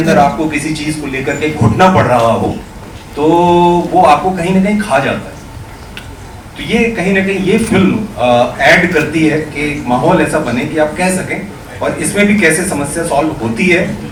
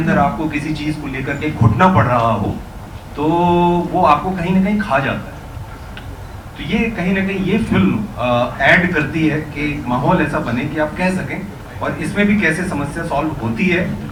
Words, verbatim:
अंदर आपको किसी चीज को लेकर के घुटना पड़ रहा हो तो वो आपको कहीं ना कहीं खा जाता है। तो ये कहीं ना कहीं ये फिल्म ऐड करती है कि माहौल ऐसा बने कि आप कह सकें, और इसमें भी कैसे समस्या सॉल्व होती है